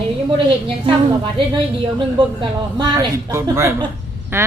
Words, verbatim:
ยังบ่ได้เห็นยังซ้ำหรอกว่าได้น้อยเดียวนึงเบิ่งตลอดมาเลยต้นไม้